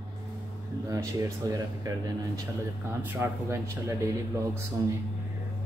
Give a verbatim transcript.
Shares वगैरह भी कर देना। इंशाल्लाह जब काम स्टार्ट होगा इंशाल्लाह डेली ब्लॉग्स होंगे